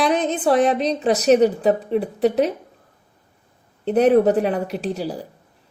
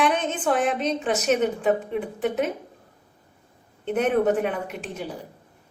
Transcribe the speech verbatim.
ഞാൻ ഈ soybean crush ചെയ്ത് എടുത്ത എടുത്തിട്ട് ഇതേ രൂപത്തിലാണ് അത് കിട്ടിയിട്ടുള്ളത്.